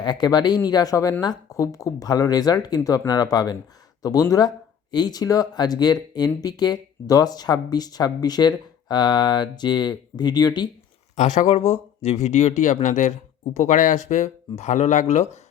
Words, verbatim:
একেবারেই নিরাশ হবেন না, খুব খুব ভালো রেজাল্ট কিন্তু আপনারা পাবেন। তো বন্ধুরা, এই ছিল আজকের এনপিকে দশ ছাব্বিশ ছাব্বিশের যে ভিডিওটি। আশা করব যে ভিডিওটি আপনাদের উপকারে আসবে, ভালো লাগলো।